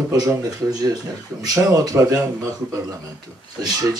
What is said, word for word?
Porządnych ludzi jest, mszę odprawiałem w gmachu parlamentu. Ktoś siedzi